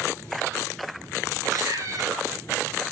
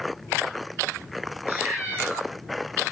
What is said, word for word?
(no speech)